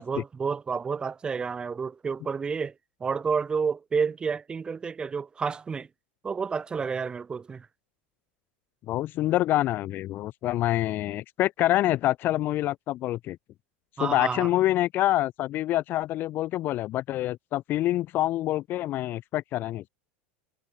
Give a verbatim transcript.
बहुत बहुत बहुत अच्छा है गाना है, रोड के ऊपर भी है। और तो और जो पैर की एक्टिंग करते हैं क्या, जो फास्ट में, वो बहुत अच्छा लगा यार मेरे को उसमें। बहुत सुंदर गाना है भाई वो, उसका मैं एक्सपेक्ट करा नहीं था अच्छा मूवी लगता बोल के। हाँ सुबह हाँ एक्शन हाँ। मूवी नहीं क्या, सभी भी अच्छा आता ले बोल के बोले, बट फीलिंग सॉन्ग बोल के मैं एक्सपेक्ट करा नहीं।